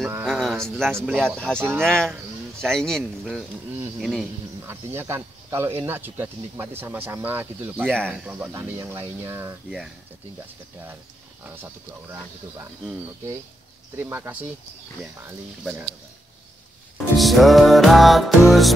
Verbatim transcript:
Uh, setelah melihat hasilnya, saya ingin ber, mm-hmm. ini. Artinya kan kalau enak juga dinikmati sama-sama gitu loh Pak, yeah. dengan kelompok tani yang lainnya. Yeah. Jadi nggak sekedar uh, satu dua orang gitu Pak. Mm. Oke, okay. Terima kasih yeah. Pak Ali. Seratus